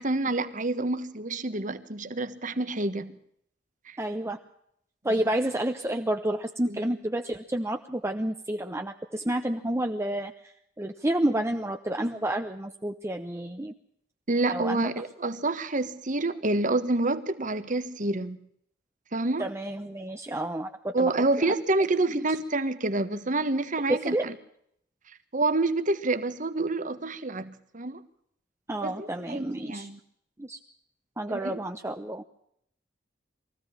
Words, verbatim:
حاسة إن أنا لأ، عايزة أقوم أغسل وشي دلوقتي، مش قادرة أستحمل حاجة. أيوه. طيب عايزة أسألِك سؤال برضه، لاحظت من كلامِك دلوقتي قُلتِ المُرطِب وبعدين السيرم، أنا كنت سمعت إن هو ال السيرم وبعدين المُرطِب، أنهُ بقى المضبوط يعني لأ، أو هو أنهُ الأفضل؟ الأصح السير اللي قصدي مُرطِب بعد كده السيرم، فاهمة؟ تمام ماشي، آه، أنا كنت هو هو في بافكّر ناس بتعمل كده وفي ناس بتعمل كده، بس أنا اللي نفع معايا كان بتفرق؟ أن هو مش بتفرق، بس هو بيقولوا الأصح العكس، فاهمة؟ بس آه، أنتِ تمام عادي ماشي، يعني. ماشي، طب أن هاجرّبها إن شاء الله.